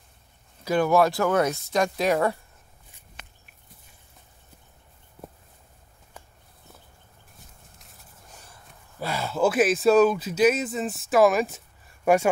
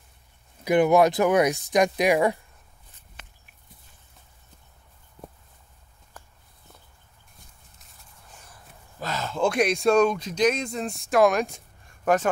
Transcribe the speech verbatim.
Gotta watch out where I step there. Okay, so today's installment, last time